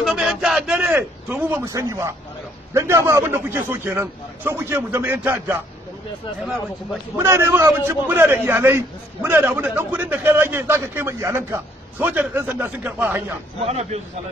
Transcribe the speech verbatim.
zama yan ta'adda ne to mu ba mu sani ba dan dama abin da kuke so kenan so kuke mu zama yan ta'adda muna neman abinci muna da iyalai muna da abin da dan kudin da kai rage zaka kai ma iyalanka soja da dan sanda sun karba hanya